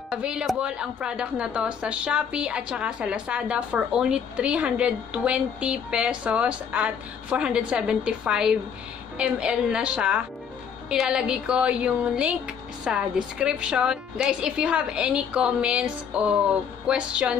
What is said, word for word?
Available ang product na to sa Shopee at saka sa Lazada for only three hundred twenty pesos at four hundred seventy-five milliliters na siya. Ilalagay ko yung link sa description. Guys, if you have any comments or questions